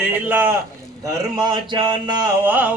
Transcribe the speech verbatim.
धर्माच्या नावा